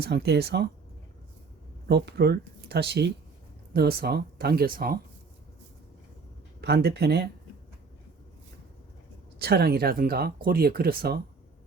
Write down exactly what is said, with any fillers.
상태에서 로프를 다시 넣어서 당겨서 반대편에 차량이라든가 고리에 걸어서